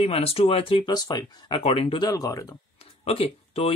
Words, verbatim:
minus two y three plus five according to the algorithm. Okay, तो